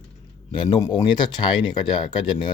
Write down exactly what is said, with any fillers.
เนื้อนุ่มองค์นี้ถ้าใช้เนี่ยก็จะก็จะเนื้อ